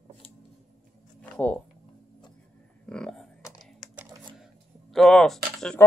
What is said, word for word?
ほう。まあ、よし、行こ